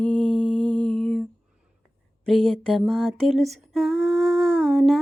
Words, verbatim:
ప్రియతమా తెలుసునా